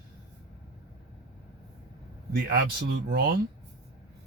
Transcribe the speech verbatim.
the absolute wrong